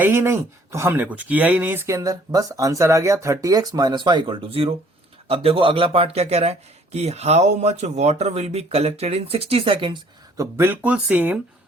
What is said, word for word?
ही नहीं तो हमने कुछ किया ही नहीं इसके अंदर, बस आंसर आ गया thirty x minus Y equal to zero. अब देखो अगला पार्ट क्या कह रहा है कि how much water will be collected in sixty seconds. तो बिल्कुल सेम